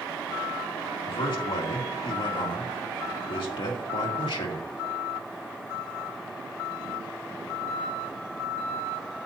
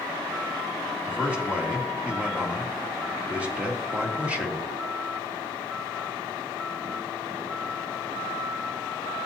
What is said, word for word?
The first way, he went on, is death by pushing.